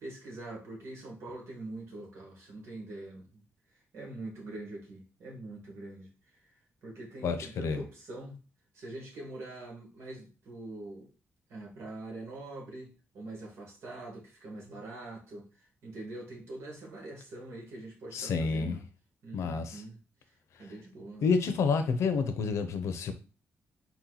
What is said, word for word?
Pesquisaram, porque em São Paulo tem muito local, você não tem ideia. É muito grande aqui, é muito grande. Porque tem, Pode tem tanta crer. opção. Se a gente quer morar mais para a área nobre, ou mais afastado, que fica mais barato, entendeu? Tem toda essa variação aí que a gente pode estar fazendo. Sim, mas... Uhum. É bem de boa. Eu ia te falar, quer ver outra coisa que era pra você